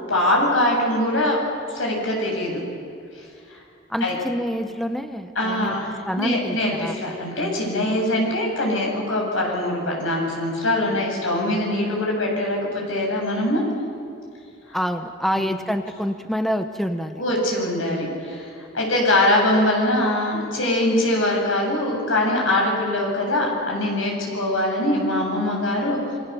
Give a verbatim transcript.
పాలు కాయటం గూడా సరిగ్గా తెలీదు. అంత అయి చిన్న ఏజ్‌లోనే ఆ! ఆహ్, నే నేర్పిస్తానని పిలిచారా? నేర్పిస్తారు. అంటే చిన్న ఏజ్ అంటే కనీ ఒక పదమూడు పద్నాలుగు సంవత్సరాలున్నాయి. స్టవ్ మీద నీళ్లు గూడా పెట్టలేకపోతే ఎలా మనము? అవును. ఆ హ్మ్. ఏజ్ కంటే కొంచెమైనా వచ్చి ఉండాలి. వచ్చి ఉండాలి. అయితే గారాబం వలన చేయించేవారు కాదు. కానీ ఆడపిల్లవు కదా! అన్నీ నేర్చుకోవాలని మా అమ్మమ్మ గారు